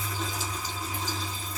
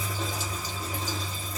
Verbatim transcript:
(no speech)